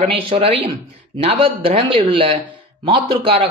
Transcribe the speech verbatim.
பரமேஸ்வரரையும் நவ கிரகங்களில் உள்ள மாத்ருக்காரக